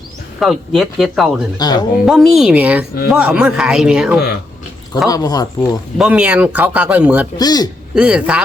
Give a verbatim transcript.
เก้าเจ็ดเจ็ดเก้าเลยบ่มีแม่บ่เอามาขายแม่เอาเขามาบ่ฮอดปูบ่แม่นเขากะก็เหมือดเออ